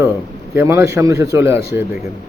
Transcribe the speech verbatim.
ক্যামেরার সামনে সে চলে আসে, দেখেন।